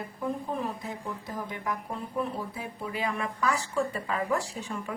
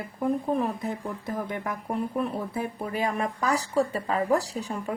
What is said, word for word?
কোন কোন অধ্যায় পড়তে হবে বা কোন কোন অধ্যায় পড়ে আমরা পাস করতে পারবো সে সম্পর্কে